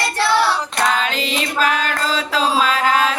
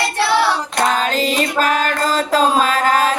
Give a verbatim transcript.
તાળી પાડો તો મારા